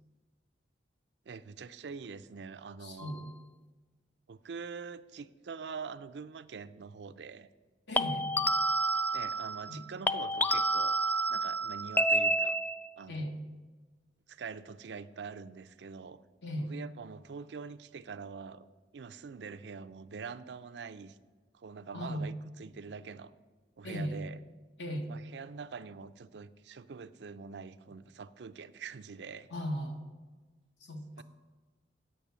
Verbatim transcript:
え、むちゃくちゃいいですね。あの、僕、実家が、あの、群馬県の方で、え、あ、まあ、実家の方はこう結構、なんか、まあ、庭というか、あの、ええ、使える土地がいっぱいあるんですけど、僕やっぱもう東京に来てからは、今住んでる部屋はもうベランダもない、こうなんか窓が一個あついてるだけのお部屋えで、え、まあ、部ええ、屋の中にもちょっと植物もない、こうなんか殺風景って感じで、ああ、そっか。